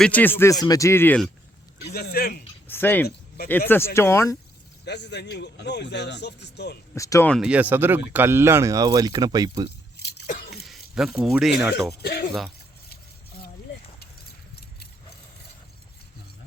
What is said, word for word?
Which is this material? It's the same. Same. It's a stone. That is the new. No, it's a soft stone. Stone. Yes, അതൊരു കല്ലാണ് ആ വലിക്കണ pipe. ഇതാ കൂടെ ഇനാട്ടോ. ഇതാ